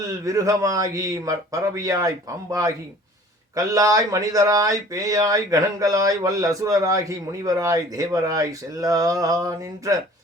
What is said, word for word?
விருகமாகி பறவையாய் பாம்பாகி கல்லாய் மனிதராய் பேயாய் கணங்களாய் வல் அசுரராகி முனிவராய் தேவராய் செல்லா நின்ற